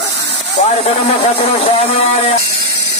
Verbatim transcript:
వారి కుటుంబ సభ్యులు స్వామివారి